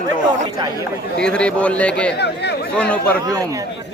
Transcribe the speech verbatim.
तीसरी बॉल लेके सोनू परफ्यूम।